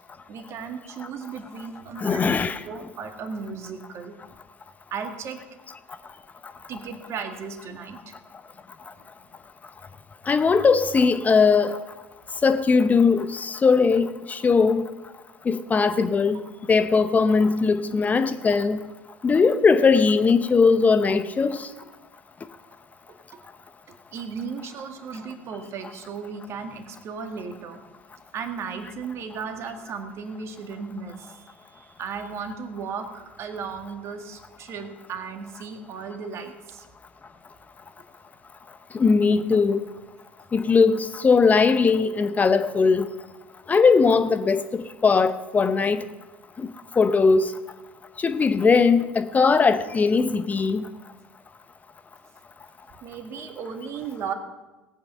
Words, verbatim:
We can choose between a movie show or a musical. I'll check ticket prices tonight. I want to see a Cirque du Soleil show if possible. Their performance looks magical. Do you prefer evening shows or night shows? Evening shows would be perfect so we can explore later. And nights in Vegas are something we shouldn't miss. I want to walk along the strip and see all the lights. Me too. It looks so lively and colorful. I will mark the best spot for night photos. Should we rent a car at any city? Maybe only in Los